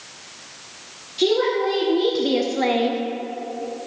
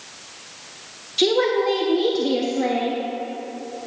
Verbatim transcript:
She wouldn't leave me to be a slave.